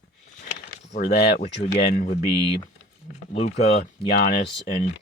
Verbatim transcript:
for that, which again would be Luka, Giannis, and